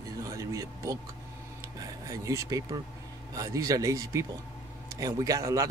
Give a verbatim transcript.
They don't know how to read a book, a newspaper. Uh, these are lazy people. And we got a lot